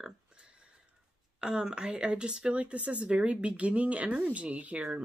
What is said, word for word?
Um, I, I just feel like this is very beginning energy here.